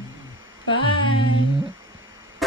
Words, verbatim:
Bye.